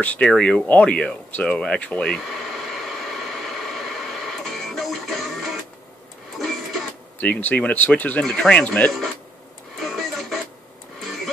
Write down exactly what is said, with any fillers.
stereo audio. So actually, so you can see when it switches into transmit,